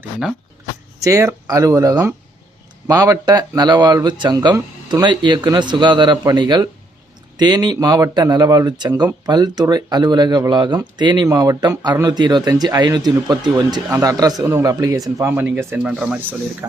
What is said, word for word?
பார்த்தீங்கன்னா சேர் அலுவலகம், மாவட்ட நலவாழ்வு சங்கம், துணை இயக்குனர் சுகாதார பணிகள், தேனி மாவட்ட நலவாழ்வு சங்கம், பல்துறை அலுவலக வளாகம், தேனி மாவட்டம் அறுநூற்றி இருபத்தஞ்சி ஐநூற்றி முப்பத்தி ஒன்று அந்த அட்ரஸ் வந்து உங்கள் அப்ளிகேஷன் ஃபார்மை நீங்கள் சென்ட் பண்ணுற மாதிரி சொல்லியிருக்காங்க.